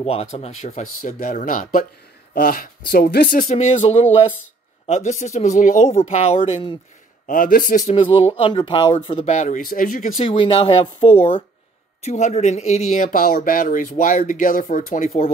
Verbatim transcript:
watts. I'm not sure if I said that or not. But uh, so this system is a little less, uh, this system is a little overpowered, and uh, this system is a little underpowered for the batteries. As you can see, we now have four two hundred eighty amp hour batteries wired together for a twenty-four volt